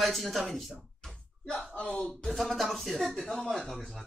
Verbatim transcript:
配置のために来たの？いや、あの、たまたま来てた。来てって頼まれたわけじゃなくて。